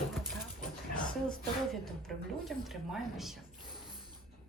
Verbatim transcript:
Отак от. Сил здоров'я добрим людям, тримаємося.